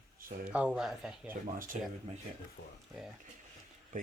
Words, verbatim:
So oh right, okay, yeah. So minus two yeah. would make it. Yeah.